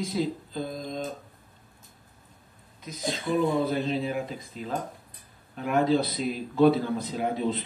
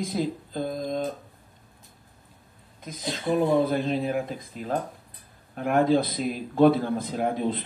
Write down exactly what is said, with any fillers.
Ty si, uh, ty si školoval za inženjera tekstila, radio si, godinama si radio u